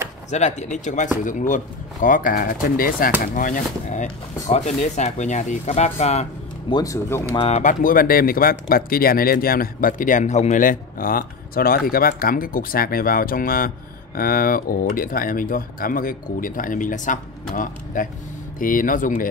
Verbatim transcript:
rất là tiện ích cho các bác sử dụng luôn. Có cả chân đế sạc hẳn hoi nhá. Đấy. Có chân đế sạc về nhà thì các bác uh, muốn sử dụng mà bắt muỗi ban đêm thì các bác bật cái đèn này lên cho em này, bật cái đèn hồng này lên. Đó. Sau đó thì các bác cắm cái cục sạc này vào trong uh, uh, ổ điện thoại nhà mình thôi, cắm vào cái củ điện thoại nhà mình là xong. Đó. Đây. Thì nó dùng để